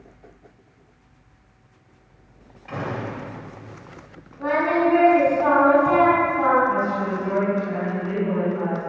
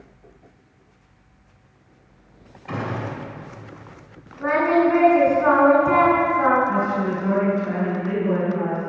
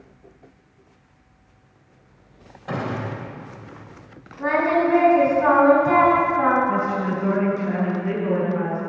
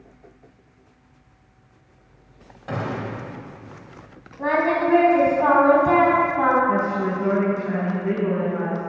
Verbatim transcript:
London Bridge is falling down, Father. That's resorting to an illegal advice.